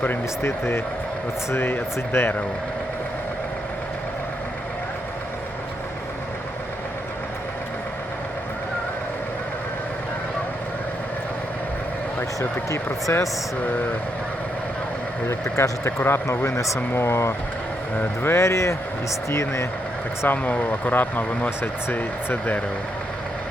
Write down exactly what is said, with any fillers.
перемістити оце, оце дерево. Так що такий процес, як то кажуть, акуратно винесемо двері і стіни, так само акуратно виносять це, це дерево.